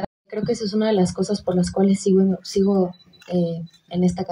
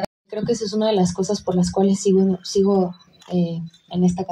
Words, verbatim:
Creo que esa es una de las cosas por las cuales sigo, sigo eh, en esta carrera.